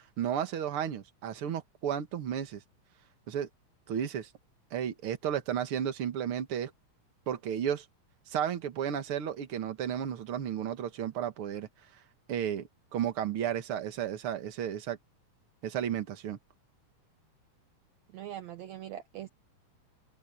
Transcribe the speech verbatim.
no hace dos años, hace unos cuantos meses. Entonces, tú dices, hey, esto lo están haciendo simplemente es porque ellos saben que pueden hacerlo y que no tenemos nosotros ninguna otra opción para poder eh, como cambiar esa, esa, esa, ese- esa, esa alimentación. No, y además de que, mira,